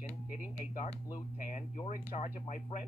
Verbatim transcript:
Getting a dark blue tan. You're in charge of my friend.